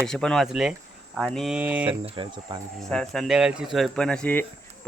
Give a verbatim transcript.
पैसे पण वाचले आणि संध्याकाळचं पाणी संध्याकाळची सोय पण अशी